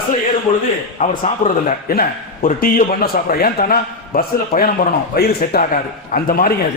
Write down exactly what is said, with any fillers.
பஸ்ல ஏறும் பொழுது அவர் சாப்பிடுறது இல்ல, என்ன ஒரு டீயோ பண்ண சாப்பிட, ஏன் தானா பஸ்ல பயணம் பண்ணணும், வயிறு செட் ஆகாது, அந்த மாதிரி